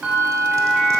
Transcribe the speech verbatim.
(no speech)